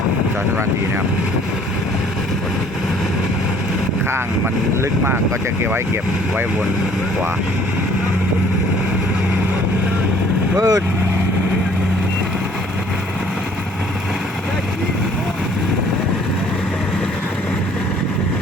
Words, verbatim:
จอชรันดีนะครับข้างมันลึกมากก็จะเก็บไว้เก็บไว้บนขวาเปิด